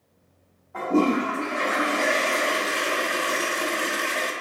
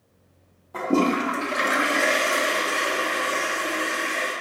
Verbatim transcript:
(no speech)